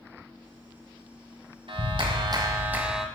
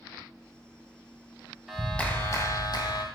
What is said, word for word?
(no speech)